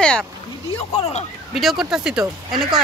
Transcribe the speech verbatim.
video করো না, video করতেছি তো এনে